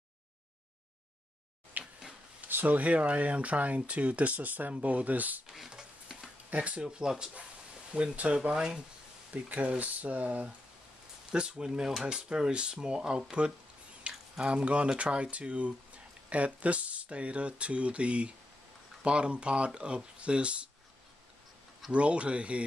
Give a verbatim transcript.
So here I am trying to disassemble this axial flux wind turbine because uh, this windmill has very small output. I'm going to try to add this stator to the bottom part of this rotor here.